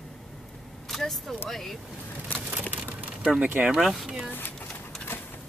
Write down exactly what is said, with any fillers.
Just the light. From the camera? Yeah.